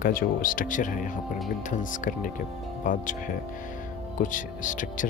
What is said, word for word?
का जो स्ट्रक्चर है यहाँ पर विध्वंस करने के बाद जो है कुछ स्ट्रक्चर